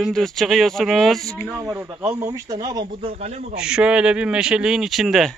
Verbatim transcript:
Dümdüz çıkıyorsunuz. Bina var orada. Kalmamış da ne yapalım? Burada kale mi kalmış? Şöyle bir meşeliğin içinde.